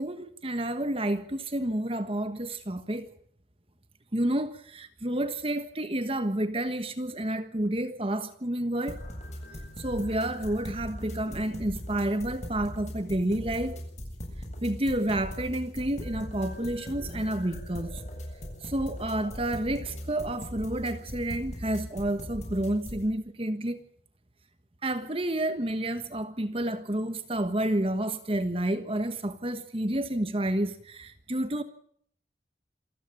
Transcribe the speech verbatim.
And I would like to say more about this topic. You know, road safety is a vital issue in our today fast-moving world. So, where road have become an inspirable part of our daily life with the rapid increase in our populations and our vehicles. So, uh, the risk of road accident has also grown significantly. Every year, millions of people across the world lost their life or have suffered serious injuries due to